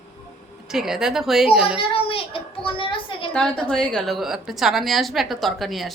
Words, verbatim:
ঠিক আছে, তাহলে তো হয়ে গেল। পনেরো সেকেন্ড তাহলে তো হয়ে গেল। একটা চানা নিয়ে আসবে, একটা তরকা নিয়ে আসবে।